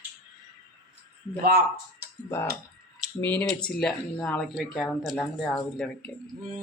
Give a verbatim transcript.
മീൻ വെച്ചില്ല, മീൻ നാളേക്ക് വെക്കാറുണ്ട്, എല്ലാം കൂടി ആവില്ല വെക്കാൻ.